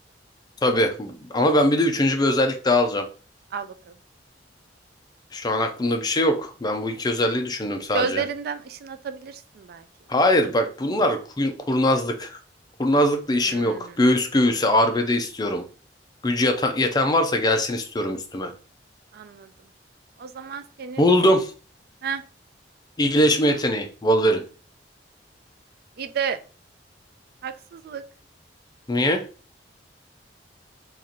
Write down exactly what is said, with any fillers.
Tabii. Ama ben bir de üçüncü bir özellik daha alacağım. Al bakalım. Şu an aklımda bir şey yok. Ben bu iki özelliği düşündüm sadece. Gözlerinden ışın atabilirsin belki. Hayır bak bunlar ku- kurnazlık. Kurnazlıkla işim yok. Hmm, Göğüs göğüse arbede istiyorum. Gücü yata- yeten varsa gelsin istiyorum üstüme. anladım. O zaman senin... Buldum. Heh, İyileşme yeteneği. Wolverine. bir de haksızlık. Niye?